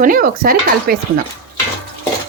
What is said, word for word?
కొని ఒకసారి కలిపేసుకుందాం.